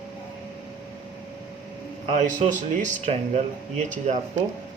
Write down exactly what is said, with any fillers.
isosceles triangle, ये चीज़ आपको